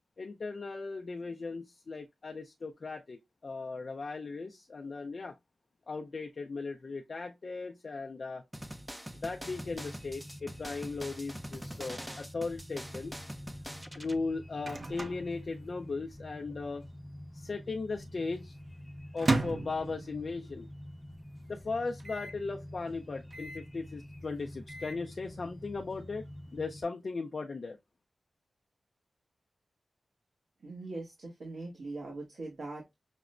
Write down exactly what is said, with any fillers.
internal divisions like aristocratic uh, rivalries, and then yeah, outdated military tactics, and uh, that weakened the state. Ibrahim Lodi's this uh, authoritarian rule uh, alienated nobles and uh, setting the stage of uh, Baba's invasion. The first battle of Panipat in fifty twenty-six. Can you say something about it? There's something important there. Yes, definitely. I would say that